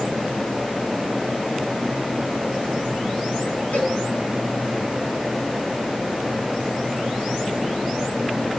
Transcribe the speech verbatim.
(no speech)